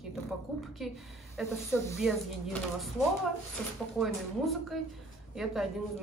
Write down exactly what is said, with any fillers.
какие-то покупки. Это все без единого слова, со спокойной музыкой. И это один из